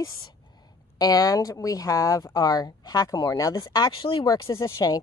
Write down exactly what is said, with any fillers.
And we have our hackamore. Now this actually works as a shank,